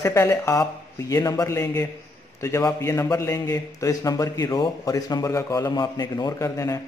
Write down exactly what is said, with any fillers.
सबसे पहले आप ये नंबर लेंगे, तो जब आप ये नंबर लेंगे तो इस नंबर की रो और इस नंबर का कॉलम आपने इग्नोर कर देना है।